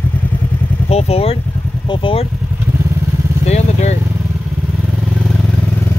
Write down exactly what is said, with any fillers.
Pull forward, pull forward. Stay on the dirt.